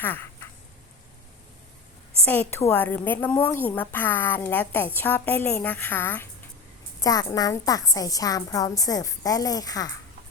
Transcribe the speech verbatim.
ค่ะเศษถั่วหรือเม็ดมะม่วงหิมพานต์แล้วแต่ชอบได้เลยนะคะจากนั้นตักใส่ชามพร้อมเสิร์ฟได้เลยค่ะ